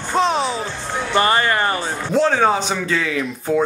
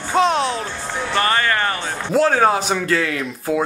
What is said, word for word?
Called by Allen. What an awesome game for